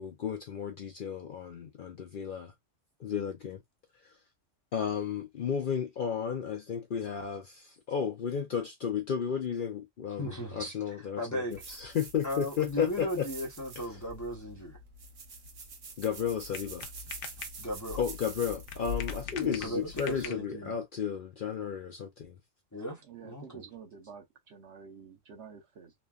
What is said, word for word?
we'll go into more detail on, on the Villa Villa game. Um, moving on, I think we have. Oh, we didn't touch Toby. Toby, what do you think? Um, Arsenal. The Arsenal game. uh, do we know the extent of Gabriel's injury? Gabriel or Saliba? Gabriel. Oh, Gabriel. Um, I think he's expected to be out till January or something. Yeah, yeah I think okay. he's going to be back January, January first.